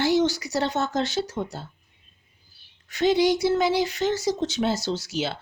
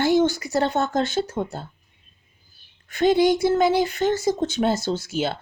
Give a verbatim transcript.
ही उसकी तरफ आकर्षित होता। फिर एक दिन मैंने फिर से कुछ महसूस किया।